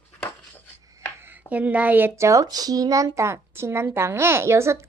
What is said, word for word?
옛날 옛적 지난 땅, 지난 땅에 여섯